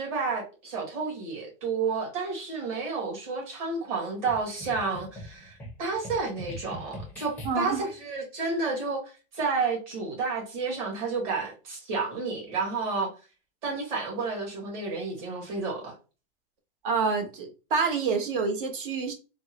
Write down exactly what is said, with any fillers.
对吧，小偷也多，但是没有说猖狂到像巴塞那种。就巴塞嗯，是真的就在主大街上，他就敢抢你，然后当你反应过来的时候，那个人已经飞走了。呃，这巴黎也是有一些区域